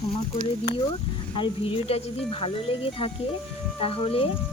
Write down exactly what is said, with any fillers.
ক্ষমা করে দিও। আর ভিডিওটা যদি ভালো লেগে থাকে তাহলে